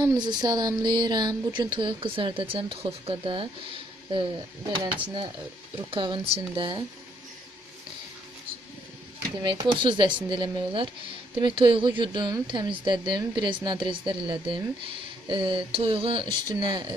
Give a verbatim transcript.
Hamınızı salamlayıram. Bugün toyuq qızardacağım duxovkada. E, Beləncə rukavın içində. Demək, onsuz da əslində eləmək olar. Demək, toyuğu yudum, təmizlədim, biraz nadrezlər elədim. E, toyuğun üstünə